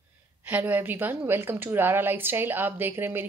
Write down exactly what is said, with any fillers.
Hello everyone, welcome to रारा lifestyle. आप देख रहे हैं मेरी